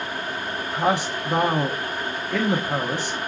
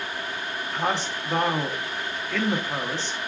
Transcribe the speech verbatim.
Hast thou in the palace